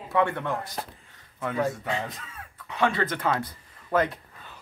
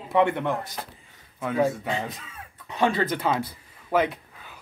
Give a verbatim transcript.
Probably the most. Hundreds like, of times. Hundreds of times. Like,